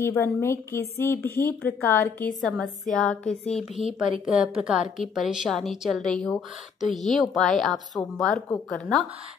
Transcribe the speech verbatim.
जीवन में किसी भी प्रकार की समस्या, किसी भी प्रकार की परेशानी चल रही हो तो ये उपाय आप सोमवार को करना।